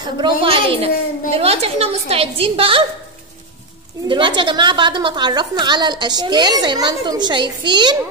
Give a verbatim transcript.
برافو علينا. دلوقتي احنا مستعدين بقى. دلوقتي يا جماعه بعد ما اتعرفنا على الاشكال زي ما انتم شايفين